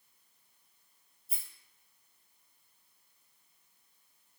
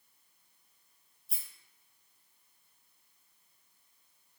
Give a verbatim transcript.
(no speech)